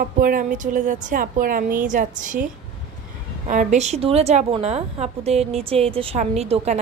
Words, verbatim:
আপু আর আমি চলে যাচ্ছি, আপু আর আমিই যাচ্ছি, আর বেশি দূরে যাব না। আপুদের নিচে এই যে সামনেই দোকান